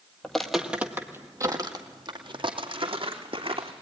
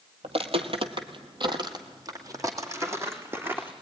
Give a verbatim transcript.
(no speech)